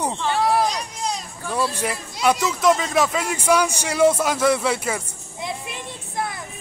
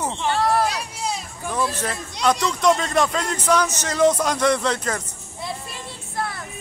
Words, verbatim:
Dobrze. A tu kto wygra? Phoenix Suns czy Los Angeles Lakers?